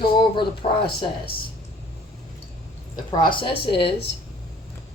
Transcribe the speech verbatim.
Go over the process. The process is